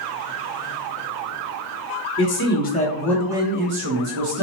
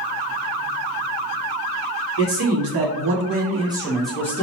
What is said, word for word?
It seems that woodwind instruments will still